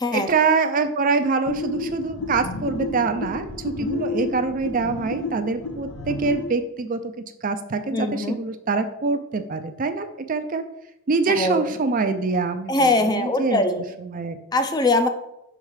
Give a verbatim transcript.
হ্যাঁ। এটা আ করাই ভালো। শুধু, শুধু কাজ করবে তা না। ছুটিগুলো এ কারণেই দেওয়া হয় তাদের প্রত্যেকের ব্যক্তিগত কিছু কাজ থাকে হুম, যাতে হুম। সেগুলো তারা করতে পারে। তাই না? এটা একটা নিজের স হ্যাঁ। সময় দেয়া আমি হ্যাঁ, বলব। হ্যাঁ, নিজের ওটাই। সময় একটা। আসলে আমা